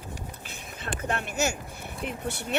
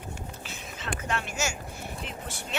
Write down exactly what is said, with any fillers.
자, 그 다음에는 여기 보시면